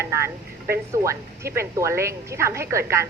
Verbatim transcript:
นั้นเป็นส่วนที่เป็นตัวเร่งที่ทำให้เกิดการ